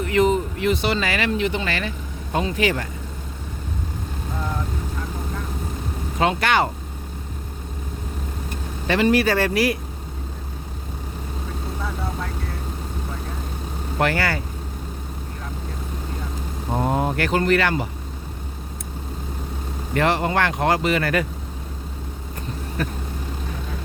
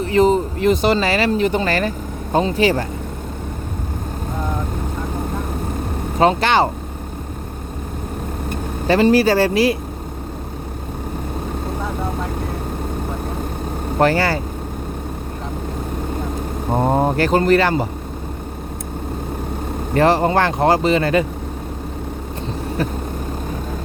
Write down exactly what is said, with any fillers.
อยู่อยู่โซนไหนนะมันอยู่ตรงไหนนะของกรุงเทพอ่ะคลองเก้าแต่มันมีแต่แบบนี้ปล่อยง่ายอ๋อแกคนบุรีรัมย์บ่เดี๋ยวว่างๆขอเบอร์หน่อยเด้อ